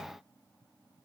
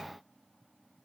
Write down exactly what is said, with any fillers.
(no speech)